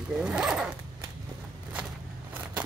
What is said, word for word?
Okay.